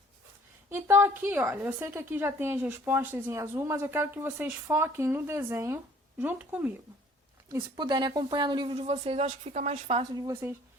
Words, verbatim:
Então aqui, olha, eu sei que aqui já tem as respostas em azul, mas eu quero que vocês foquem no desenho junto comigo. E se puderem acompanhar no livro de vocês, eu acho que fica mais fácil de vocês